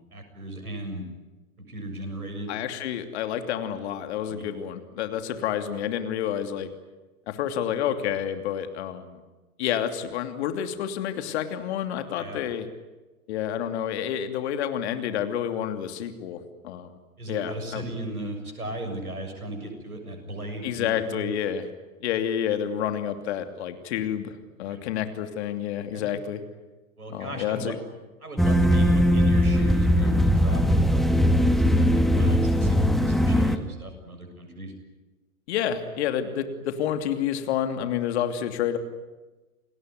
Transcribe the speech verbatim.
actors and computer generated. I actually I like that one a lot. That was a good one. That that surprised me. I didn't realize like at first I was like, okay, but um yeah, that's when were they supposed to make a second one? I thought Yeah. they yeah, I don't know. It, it- the way that one ended, I really wanted the sequel. Um Isn't yeah, there a city I, in the sky and the guy is trying to get to it and that blade is in the exactly. Yeah, yeah, yeah, yeah. They're running up that like tube uh, connector thing. Yeah, exactly. Well, Um, gosh, yeah, I would that's love it. I would love to be in in your shoes if you were traveling around the world, licensing shows and stuff from other countries. Yeah, yeah. The, the the foreign T V is fun. I mean, there's obviously a trade